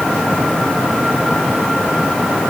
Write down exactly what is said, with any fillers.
(no speech)